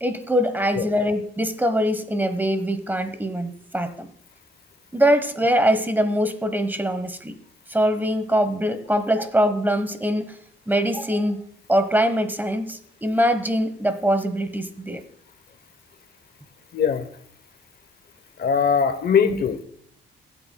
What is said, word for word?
It could accelerate discoveries in a way we can't even fathom. That's where I see the most potential, honestly. Solving compl- complex problems in medicine or climate science, imagine the possibilities there. Yeah, uh, me too.